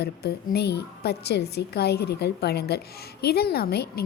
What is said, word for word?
பருப்பு, நெய், பச்சரிசி, காய்கறிகள், பழங்கள் இதெல்லாமே